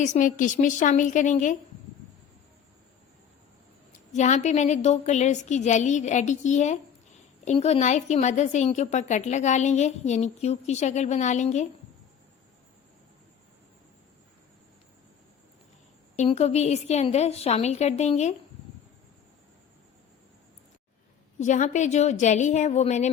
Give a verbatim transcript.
इसमें किशमिश शामिल करेंगे। यहाँ पे मैंने दो कलर्स की जेली रेडी की है। इनको नाइफ की मदद से इनके ऊपर कट लगा लेंगे, यानी क्यूब की शक्ल बना लेंगे। इनको भी इसके अंदर शामिल कर देंगे। यहाँ पे जो जेली है वो मैंने